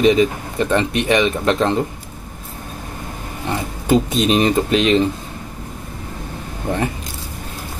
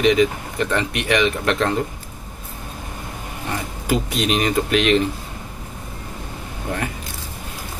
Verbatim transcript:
Dia ada kataan P L kat belakang tu. Ha, two key ni, ni untuk player ni. Nampak eh.